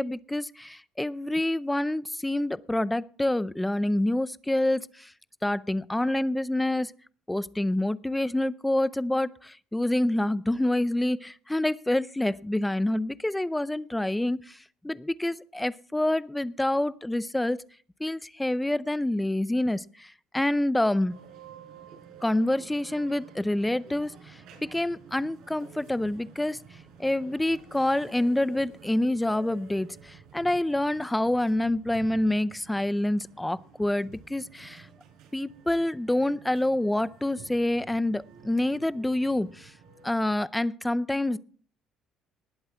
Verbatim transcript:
because everyone seemed productive, learning new skills, starting online business, posting motivational quotes about using lockdown wisely, and I felt left behind, not because I wasn't trying, but because effort without results feels heavier than laziness. And um, conversation with relatives became uncomfortable because every call ended with any job updates, and I learned how unemployment makes silence awkward because people don't allow what to say, and neither do you. Uh, and sometimes